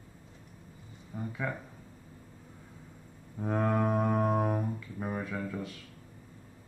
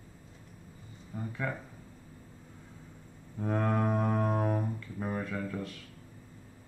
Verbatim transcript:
Okay. Um, maybe I just